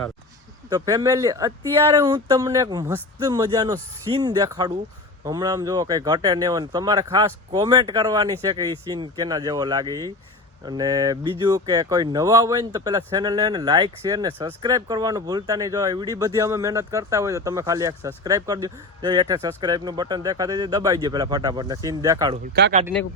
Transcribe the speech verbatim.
તો ફેમિલી અત્યારે હું તમને એક મસ્ત મજાનો સીન દેખાડું. હમણાં જો કઈ ઘટે ને તમારે ખાસ કોમેન્ટ કરવાની છે કે એ સીન કેના જેવો લાગે. અને બીજું કે કોઈ નવા હોય ને તો પેલા ચેનલને લાઇક શેર ને સબસ્ક્રાઇબ કરવાનું ભૂલતા નહીં. જો એવડી બધી અમે મહેનત કરતા હોય તો તમે ખાલી એક સબસ્ક્રાઇબ કરી દો. જો હેઠળ સબસ્ક્રાઇબનું બટન દેખાતું દબાઈ દો પેલા ફટાફટ ને સીન દેખાડું કા કાઢીને